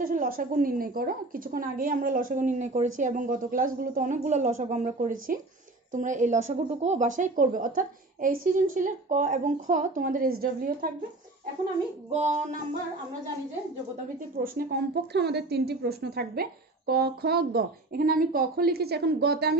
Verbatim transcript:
লসাগু নির্ণয় করো। কিছুক্ষণ আগেই আমরা লসাগু নির্ণয় করেছি এবং গত ক্লাসগুলোতে অনেকগুলো লসাগু আমরা করেছি। তোমরা এই লসাগুটুকুও বাসায় করবে, অর্থাৎ এই সৃজনশীলের ক এবং খ তোমাদের এসডব্লিউ থাকবে। এখন আমি গ নাম্বার, আমরা জানি যে যোগ্যতা ভিত্তিক প্রশ্নে কমপক্ষে আমাদের তিনটি প্রশ্ন থাকবে, ক খ গ। এখানে আমি ক খ লিখেছি, এখন গতে আমি